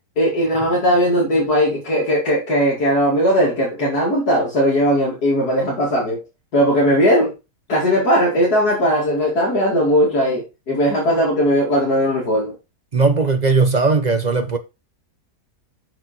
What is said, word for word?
Y, y nada más me estaba viendo un tipo ahí que, que, que, que, que los amigos de él, que, que andaban montados, se lo llevan y, y me dejan pasar a mí. Pero porque me vieron, casi me paran, ellos estaban a pararse, me estaban mirando mucho ahí. Y me dejan pasar porque me vieron cuando me vieron el uniforme. No, porque es que ellos saben que eso le puede